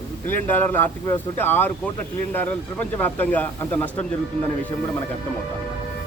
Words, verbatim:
Trillion డాలర్ల ఆర్థిక వ్యవస్థ ఉంటే ఆరు కోట్ల ట్రిలియన్ డాలర్లు ప్రపంచవ్యాప్తంగా అంత నష్టం జరుగుతుందనే విషయం కూడా మనకు అర్థమవుతుంది.